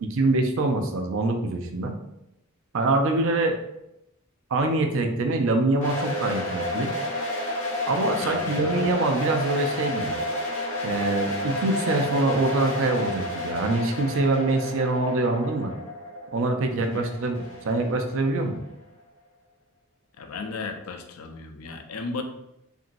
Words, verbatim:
iki bin beşte olması lazım. on dokuz yaşında. Hani Arda Güler'e aynı yetenekte mi? Lamine Yamal çok daha yetenekli. Ama sanki Lamine Yamal biraz böyle şey gibi. Ee, iki üç sene sonra oradan kaybolacak. Yani hiç kimseyi ben Messi'ye, Ronaldo'ya aldım mı? Onları pek yaklaştırabiliyor. Sen yaklaştırabiliyor musun? Ya ben de yaklaştıramıyorum. Yani Mbappe